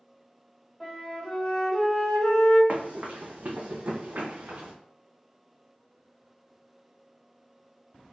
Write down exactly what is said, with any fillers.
(no speech)